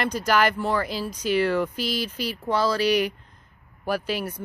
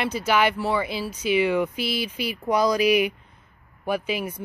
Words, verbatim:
Time to dive more into feed, feed quality, what things